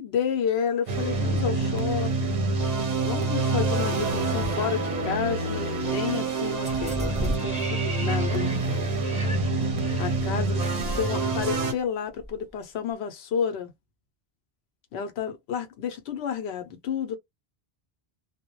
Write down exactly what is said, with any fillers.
dei ela, eu falei, vamos ao shopping, vamos fazer uma refeição fora de casa, nem assim, não nada. A casa, se eu aparecer lá para poder passar uma vassoura, ela tá, lar- deixa tudo largado, tudo.